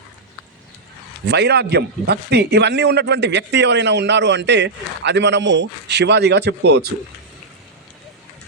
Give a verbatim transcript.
వైరాగ్యం, భక్తి ఇవన్నీ ఉన్నటువంటి వ్యక్తి ఎవరైనా ఉన్నారు అంటే అది మనము శివాజీగా చెప్పుకోవచ్చు.